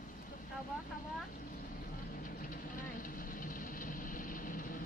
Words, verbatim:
เอาบ่เอาบ่